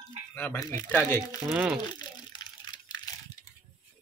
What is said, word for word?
ना भाई मीठा केक। हम्म